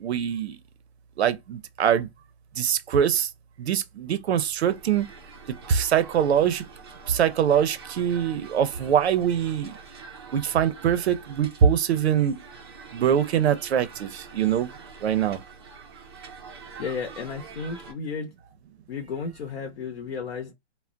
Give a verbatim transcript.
we like are discuss this deconstructing the psychologic psychology of why we we find perfect repulsive and broken attractive, you know, right now. Yeah, yeah, and I think we're we're going to help you to realize